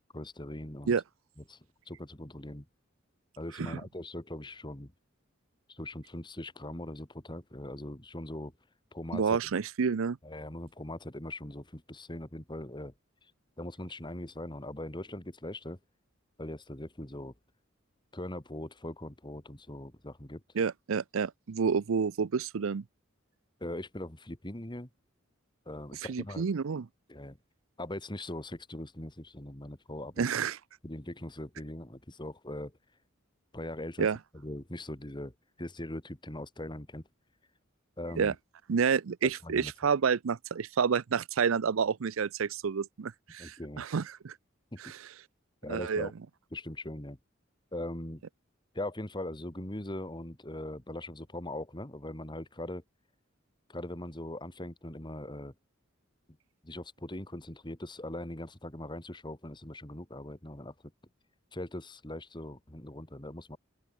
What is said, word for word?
Cholesterin und ja. Zucker zu kontrollieren. Also jetzt in meinem Alter ist das, glaube ich, schon, ich glaube schon fünfzig Gramm oder so pro Tag. Äh, Also schon so pro Boah, Mahlzeit. schon echt viel, ne? Äh, muss man pro Mahlzeit immer schon so fünf bis zehn auf jeden Fall. Äh, da muss man schon einiges reinhauen. Aber in Deutschland geht's leichter, weil es da sehr viel so Körnerbrot, Vollkornbrot und so Sachen gibt. Ja, ja, ja. Wo, wo, wo bist du denn? Äh, ich bin auf den Philippinen hier. Äh, ich dachte mal, Philippinen, oh. ja, ja. Aber jetzt nicht so sextouristmäßig, sondern meine Frau arbeitet für die Entwicklungshilfe hier. Die ist auch äh, ein paar Jahre älter als ich, Ja, also nicht so diese, dieses Stereotyp, den man aus Thailand kennt. ja. Ähm, Ne, das ich, war ich fahre bald nach, Tha- ich fahr bald nach Thailand, aber auch nicht als Sextourist. Ne? okay. Ja, das Äh, wäre ja. auch bestimmt schön, ja. Ähm, Ja, ja, auf jeden Fall, also so Gemüse und äh, Ballaststoffe braucht man auch, ne? Weil man halt gerade, gerade wenn man so anfängt und immer äh, sich aufs Protein konzentriert, das allein den ganzen Tag immer reinzuschaufeln, ist immer schon genug Arbeit, ne? Und dann ab- fällt das leicht so hinten runter. Da muss man